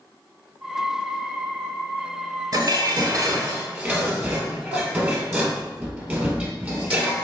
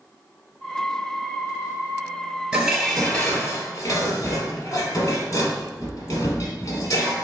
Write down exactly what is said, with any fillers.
(no speech)